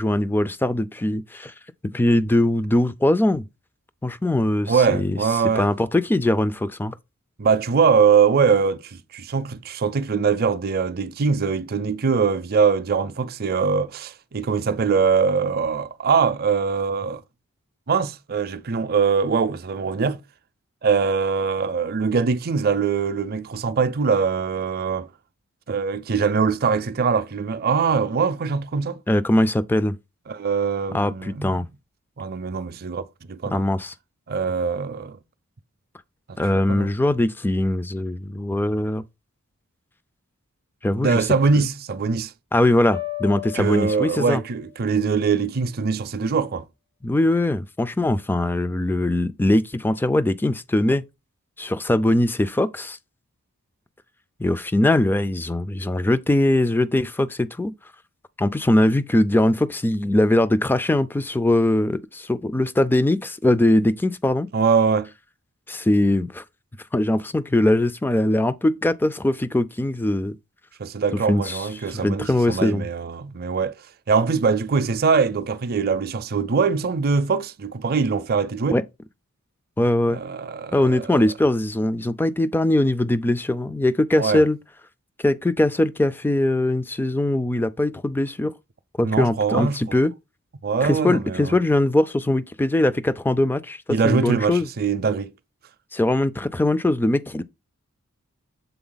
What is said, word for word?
jouer à un niveau All-Star depuis, depuis deux ou, deux ou trois ans. Franchement, euh, Ouais, c'est, ouais, c'est pas ouais. n'importe qui, D'Aaron Fox, hein. Bah tu vois, euh, ouais, euh, tu, tu sens que tu sentais que le navire des, euh, des Kings, euh, il tenait que euh, via euh, De'Aaron Fox et, euh, et comment il s'appelle euh, ah euh, mince, euh, j'ai plus le nom. Euh, Waouh, ça va me revenir. Euh, le gars des Kings là, le, le mec trop sympa et tout là, euh, euh, qui est jamais All-Star et cetera. Alors qu'il le met. Ah ouais, pourquoi j'ai un truc comme ça? Euh, comment il s'appelle? Euh... Ah putain, Ah non mais non mais c'est grave, je l'ai pas ah non. mince. Euh... Attends, je l'ai pas Euh, non. joueur des Kings, joueur... J'avoue, je Euh, sais Sabonis, plus. Sabonis. Ah oui, voilà, Demanté Sabonis. Oui, que, c'est ouais, ça. que, que les, les, les Kings tenaient sur ces deux joueurs, quoi. Oui, oui, oui. Franchement, enfin, le, le- l'équipe entière ouais, des Kings tenait sur Sabonis et Fox. Et au final, ouais, ils ont, ils ont jeté, jeté Fox et tout. En plus, on a vu que De'Aaron Fox, il, il avait l'air de cracher un peu sur, euh, sur le staff des Knicks, euh, des, des Kings, pardon. Ouais, ouais, ouais. C'est, enfin, j'ai l'impression que la gestion, elle a l'air un peu catastrophique aux Kings. euh. Je suis assez Ils ont fait d'accord, une, moi j'aimerais que ils ont fait une Sabonis très il mauvaise s'en aille, mais, saison. euh, mais ouais. Et en plus, bah du coup, et c'est ça, et donc après il y a eu la blessure, c'est au doigt, il me semble, de Fox. Du coup, pareil, ils l'ont fait arrêter de jouer. Ouais, ouais, ouais, ouais. Ah, honnêtement, les Euh, Spurs, ils ont, ils ont pas été épargnés au niveau des blessures, hein. Il y a que Ouais. Cassel, qui a- que Cassel qui a fait euh, une saison où il a pas eu trop de blessures, quoique Non, je un, p- crois, un ouais, je petit crois. peu. Ouais, Chris ouais, non, Paul, mais. Chris euh, Paul, je viens de voir sur son Wikipédia, il a fait quatre-vingt-deux matchs. Ça, Il a c'est une joué tous les bonne matchs, chose. c'est une dinguerie. C'est vraiment une très très bonne chose. Le mec, il,